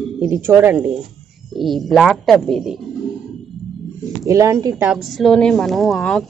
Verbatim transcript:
ఇది చూడండి, ఈ బ్లాక్ టబ్ ఇది. ఇలాంటి టబ్స్లోనే మనం ఆకు